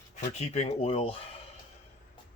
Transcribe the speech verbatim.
for keeping oil